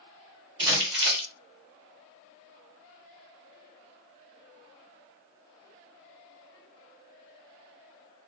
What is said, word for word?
(no speech)